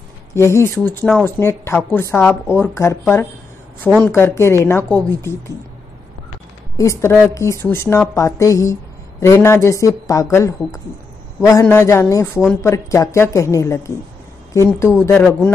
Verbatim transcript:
यही सूचना उसने ठाकुर साहब और घर पर फोन करके रेना को भी दी थी। इस तरह की सूचना पाते ही रेना जैसे पागल हो गई। वह न जाने फोन पर क्या क्या कहने लगी, किंतु उधर रघुनाथ